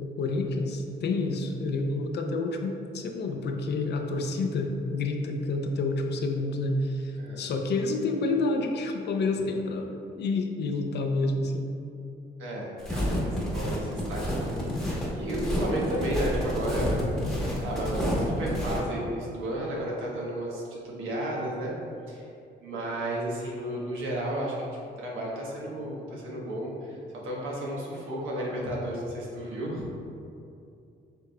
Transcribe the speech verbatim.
O Corinthians tem isso, ele luta até o último segundo, porque a torcida grita, canta até o último segundo, né? É. Só que eles não têm qualidade que o Palmeiras tem pra ir e lutar mesmo, assim. É. E o Flamengo também, né? Tipo, agora tava na super fase no início do ano, agora tá dando umas titubeadas, né? Mas, assim, no, no geral, acho que tipo, o trabalho tá sendo, tá sendo bom. Só estamos passando um sufoco lá na Libertadores, não sei se tu viu.